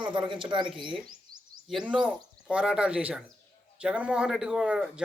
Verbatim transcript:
తొలగించడానికి ఎన్నో పోరాటాలు చేశాడు. జగన్మోహన్ రెడ్డి